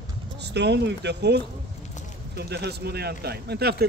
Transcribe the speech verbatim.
stone with the hole from the Hasmonean time. And after